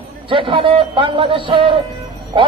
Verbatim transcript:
যেখানে বাংলাদেশের